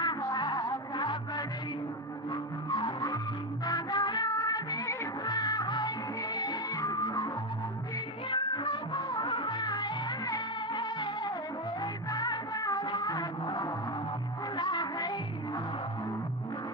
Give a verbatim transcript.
(no speech)